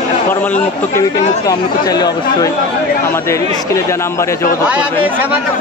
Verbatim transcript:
Formalin মুক্ত, chemical মুক্ত আমৃত চাইলে অবশ্যই আমাদের স্ক্রিনে দেওয়া নাম্বারে যোগাযোগ করবেন।